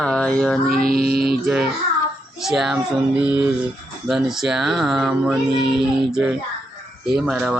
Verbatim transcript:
ની જય, શ્યામ સુંદર ઘનશ્યામની જય. હે મારા